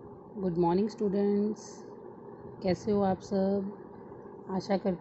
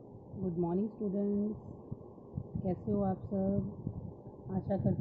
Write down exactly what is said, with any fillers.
Good morning students, कैसे हो आप सब। आशा करती